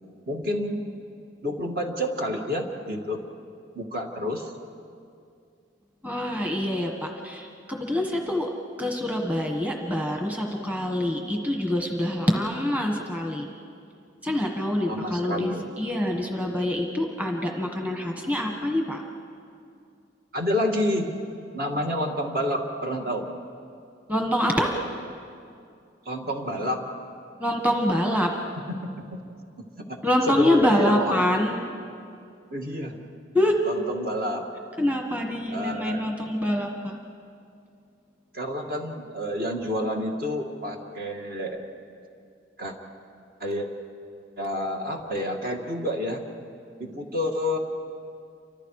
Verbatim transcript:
Mungkin dua puluh empat jam kali ya gitu, buka terus. Wah, iya ya Pak. Kebetulan saya tuh ke Surabaya baru satu kali. Itu juga sudah lama sekali. Saya nggak tahu nih Pak, Lama kalau di sekali. iya di Surabaya itu ada makanan khasnya apa nih Pak? Ada lagi namanya lontong balap, pernah tahu? Lontong apa? Lontong balap. Lontong balap. Lontongnya Sebenarnya lontong, balapan. iya, lontong balap. Kenapa dinamain Eh, lontong balap Pak? karena kan eh, yang jualan itu pakai ka- kayak ya, apa ya, kayak juga ya, diputer